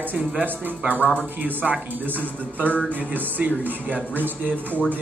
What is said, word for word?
To Investing by Robert Kiyosaki. This is the third in his series. You got Rich Dad, Poor Dad.